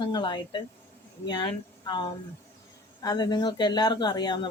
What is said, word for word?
ദിവസങ്ങളായിട്ട് ഞാൻ അത് നിങ്ങൾക്ക് എല്ലാവർക്കും അറിയാവുന്ന